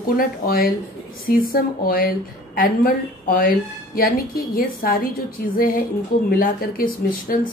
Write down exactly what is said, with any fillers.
coconut oil, सीसम oil, animal oil, यानी कि ये सारी जो चीजें हैं इनको मिला करके इस मिश्रण